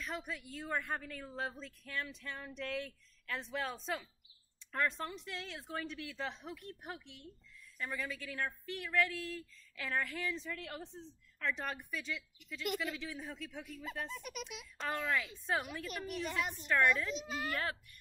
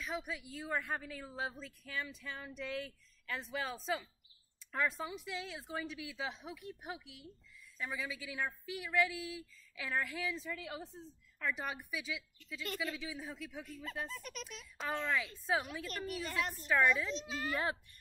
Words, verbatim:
I hope that you are having a lovely Camtown day as well. So, our song today is going to be the Hokey Pokey, and we're going to be getting our feet ready and our hands ready. Oh, this is our dog Fidget. Fidget's going to be doing the Hokey Pokey with us. All right, so let me get the music started. Yep.